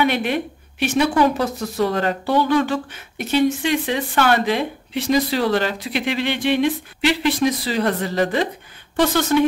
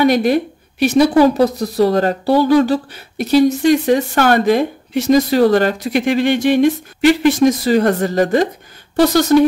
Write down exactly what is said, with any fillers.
Naneli pişne kompostosu olarak doldurduk. İkincisi ise sade pişne suyu olarak tüketebileceğiniz bir pişne suyu hazırladık. Posasını